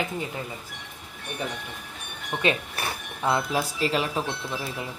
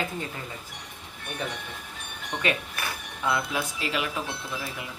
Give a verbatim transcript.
I think এটাই লাগছে, এই কালারটা। ওকে, আর প্লাস এই কালারটাও করতে পারো, এই কালারটা